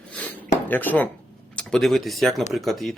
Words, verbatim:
Якщо подивитись, як, наприклад, її